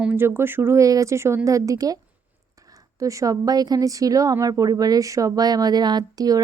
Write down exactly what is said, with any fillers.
হোমযজ্ঞ শুরু হয়ে গেছে সন্ধ্যার দিকে। তো সবাই এখানে ছিল, আমার পরিবারের সবাই, আমাদের আত্মীয়রা